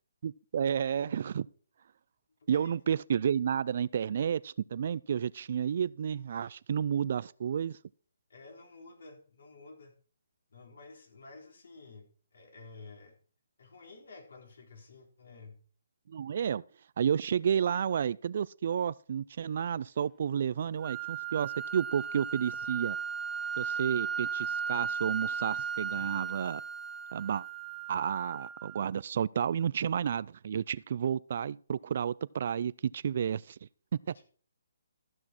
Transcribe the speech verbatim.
É, e eu não pesquisei nada na internet também, porque eu já tinha ido, né? Acho que não muda as coisas. É, não muda, não muda. Não, mas, mas assim, é, é, é ruim, né? Quando fica assim, né? Não é? Ué. Aí eu cheguei lá, uai, cadê os quiosques? Não tinha nada, só o povo levando. Eu, uai, tinha uns quiosques aqui, o povo que oferecia. Se você petiscasse ou almoçasse, você ganhava a, ba- a- a- o guarda-sol e tal, e não tinha mais nada. Aí eu tive que voltar e procurar outra praia que tivesse.